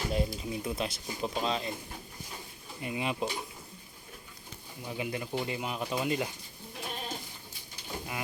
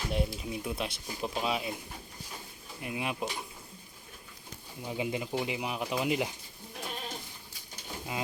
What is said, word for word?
dahil himinto tayo sa pagpapakain. Ayan nga po, maganda na po ulit mga katawan nila.